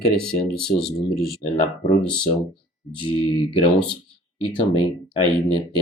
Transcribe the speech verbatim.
crescendo seus números na produção de grãos e também aí, né,